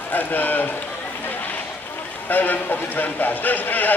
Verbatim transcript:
En uh, Ellen op die tweede plaats. Deze drie